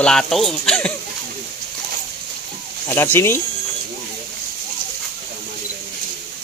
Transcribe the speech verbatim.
Plato. Ada di sini.